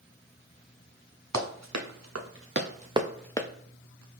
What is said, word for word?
(no speech)